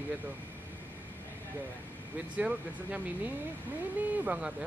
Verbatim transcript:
gitu. Ya, windshield, windshieldnya mini, mini banget ya.